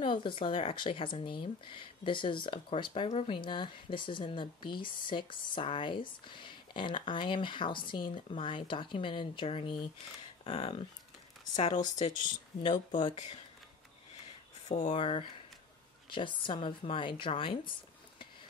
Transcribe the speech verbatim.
I don't know if this leather actually has a name. This is, of course, by Rowena. This is in the B six size, and I am housing my Documented Journey um, saddle stitch notebook for just some of my drawings.